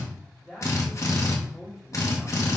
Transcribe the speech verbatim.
That is the most important part.